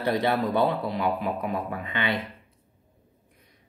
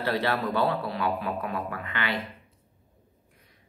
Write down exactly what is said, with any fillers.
trừ cho mười bốn là còn một, một còn một bằng hai.